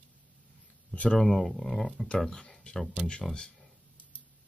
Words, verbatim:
Все равно... Так, все кончилось.